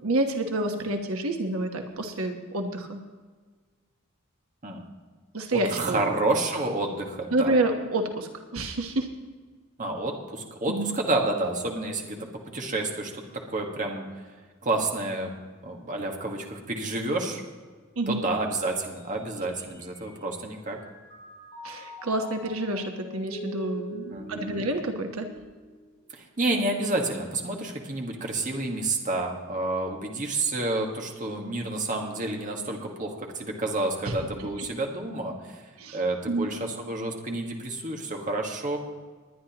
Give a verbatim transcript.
Меняется ли твоё восприятие жизни, давай так, после отдыха? М. От Настоящего. хорошего отдыха, Ну, да. например, отпуск. А, отпуск. Отпуска, да-да-да. Особенно если где-то попутешествуешь, что-то такое прям классное, а, а-ля, в кавычках, "переживешь", то Мгм. да, обязательно обязательно. Без этого просто никак. Классно переживешь. Это ты имеешь в виду Мгм. адреналин какой-то? Не, не обязательно. Посмотришь какие-нибудь красивые места, а, убедишься, то что мир на самом деле не настолько плох, как тебе казалось, когда ты был у себя дома. Э, ты Мгм. больше особо жёстко не депрессуешь, всё хорошо.